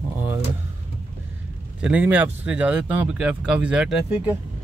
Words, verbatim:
और चलेंगे, मैं आपसे इजाज़त देता हूँ। अभी काफ़ी ज़्यादा ट्रैफिक है।